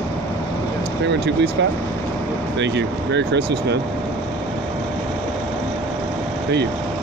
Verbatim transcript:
Take one, two, please, Pat. Thank you. Merry Christmas, man. Thank you.